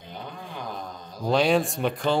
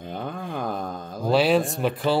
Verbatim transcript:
Ah, like Lance that. McCombs.